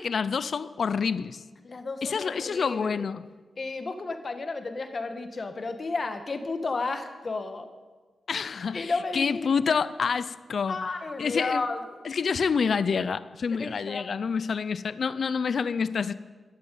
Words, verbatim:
que las dos son horribles. Las dos eso, son es, eso es lo bueno. Eh, vos como española me tendrías que haber dicho, pero tía, qué puto asco. No ¡qué puto asco! Ay, es, es que yo soy muy gallega, soy muy gallega, no me salen, esa, no, no, no me salen estas